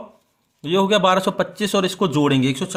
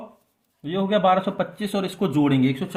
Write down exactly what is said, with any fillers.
ये हो गया बारह सौ पच्चीस और इसको जोड़ेंगे एक सौ